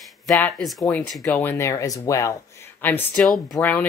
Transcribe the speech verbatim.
That is going to go in there as well. I'm still browning